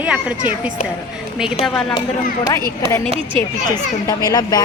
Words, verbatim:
అక్కడ చేపిస్తారు. మిగతా వాళ్ళందరం కూడా ఇక్కడ అనేది చేపించేసుకుంటాం. ఇలా